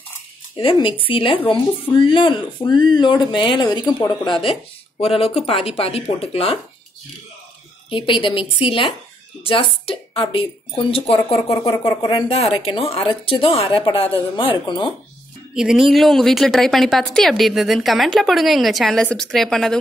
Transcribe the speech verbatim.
இதை மிக்சியில் ரொம்ப ஃபுல்லாக ஃபுல்லோடு மேலே வரைக்கும் போடக்கூடாது, ஓரளவுக்கு பாதி பாதி போட்டுக்கலாம். இப்போ இதை மிக்சியில் ஜஸ்ட் அப்படி கொஞ்சம் கொர கொர கொர கொர கொர கொரன்னு தான் அரைக்கணும், அரைச்சதும் அரைப்படாததுமா இருக்கணும். இது நீங்களும் உங்கள் வீட்டில் ட்ரை பண்ணி பார்த்துட்டு எப்படி இருந்ததுன்னு கமெண்ட்டில் போடுங்க. எங்கள் சேனலை சப்ஸ்கிரைப் பண்ணதும்